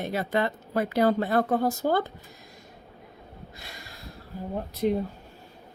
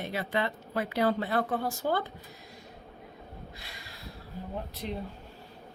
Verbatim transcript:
I got that wiped down with my alcohol swab. I want to